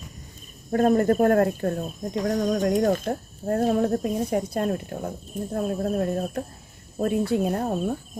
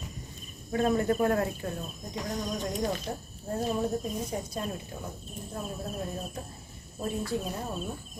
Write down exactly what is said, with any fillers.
ഇവിടെ നമ്മളിതുപോലെ വരയ്ക്കുമല്ലോ. എന്നിട്ട് ഇവിടെ നമ്മൾ വെളിയിലോട്ട്, അതായത് നമ്മളിതിപ്പോൾ ഇങ്ങനെ ചരിച്ചാണ് ഇട്ടിട്ടുള്ളത്, എന്നിട്ട് നമ്മളിവിടെ നിന്ന് വെളിയിലോട്ട് ഒരു ഇഞ്ച് ഇങ്ങനെ ഒന്ന്